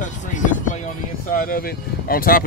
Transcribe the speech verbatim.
Touchscreen display on the inside of it. On top of